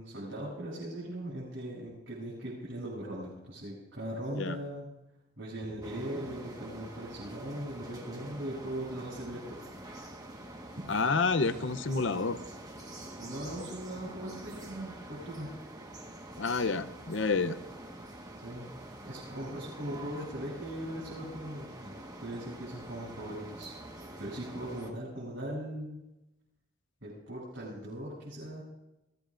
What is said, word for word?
soldados, por así decirlo, este, que tenéis que ir peleando por ronda. Entonces, cada Ya. ronda vais en el nivel, vais buscando coleccionando, vais jugando y el juego te hace tres personas. Ah, ya es como un simulador. No, no, es una como estrategia, por turno. Ah, ya, ya, ya, ya. Sí, eso es como, eso es como juego de estrategia y eso es como, podría decir que son como favoritos. Pero sí, juego como tal, como tal, el Portal dos quizás.